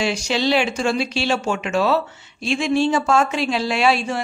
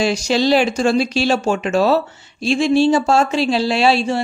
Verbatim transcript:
Shell எடுத்துட்டு வந்து கீழே போட்டுடும். இது நீங்க பாக்குறீங்க இல்லையா, இது